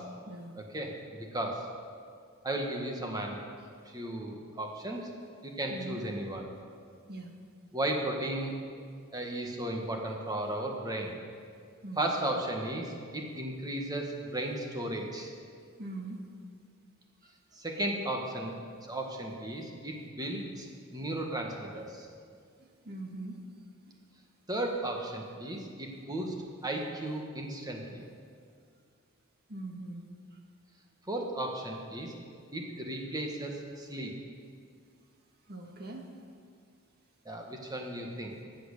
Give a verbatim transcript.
Okay, because I will give you some an few options. You can choose any one. Yeah. Why protein uh, is so important for our brain? Mm. First option is it increases brain storage. Mm. Second option option is it builds neurotransmitters. Mm-hmm. Third option is it boosts I Q instantly. Mm-hmm. Fourth option is it replaces sleep. Okay. Yeah, which one do you think?